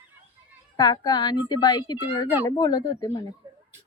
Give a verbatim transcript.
काका आणि ते बाई किती वेळ झाले बोलत होते म्हणे.